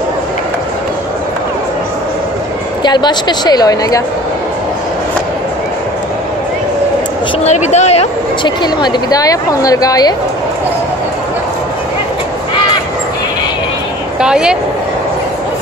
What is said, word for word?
Gel başka şeyle oyna gel. Şunları bir daha yap. Çekelim hadi bir daha yap onları Gaye. Gaye.